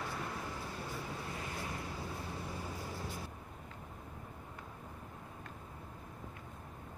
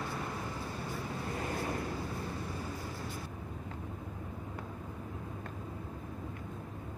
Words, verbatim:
(no speech)